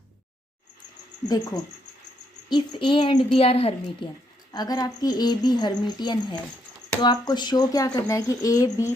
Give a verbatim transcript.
देखो, if A and B are Hermitian, अगर आपकी ए बी हर्मिटियन है तो आपको शो क्या करना है कि ए बी